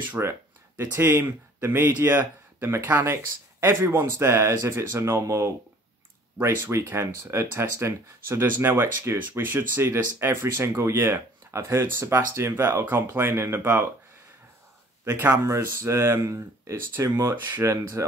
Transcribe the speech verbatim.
for it. The team, the media, the mechanics, everyone's there as if it's a normal race weekend at testing, so there's no excuse. We should see this every single year. I've heard Sebastian Vettel complaining about the cameras, um, it's too much, and